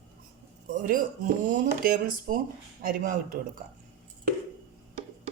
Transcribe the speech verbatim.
ഒരു മൂന്ന് table spoon അരിമാവ് ഇട്ട് കൊടുക്കാം.